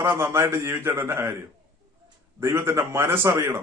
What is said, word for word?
നന്നായിട്ട് ജീവിച്ചിട്ട് തന്നെ കാര്യം. ദൈവത്തിന്റെ മനസ്സറിയണം.